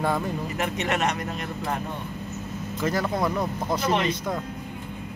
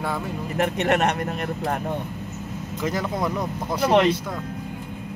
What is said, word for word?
namin, no? Inarkila namin ng eroplano. Ganyan akong ano, bakasyon lista.